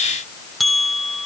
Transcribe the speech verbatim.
(no speech)